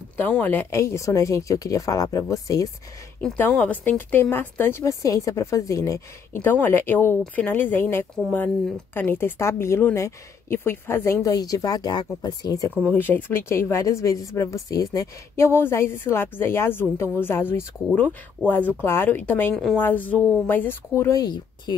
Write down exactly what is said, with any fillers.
Então, olha, é isso, né, gente, que eu queria falar pra vocês. Então, ó, você tem que ter bastante paciência pra fazer, né? Então, olha, eu finalizei, né, com uma caneta Stabilo, né? E fui fazendo aí devagar, com paciência, como eu já expliquei várias vezes pra vocês, né? E eu vou usar esse lápis aí azul. Então, vou usar azul escuro, o azul claro e também um azul mais escuro aí, que